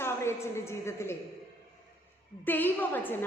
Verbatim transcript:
ആവറേജിന്റെ ജീവിതത്തിലെ ദൈവവചന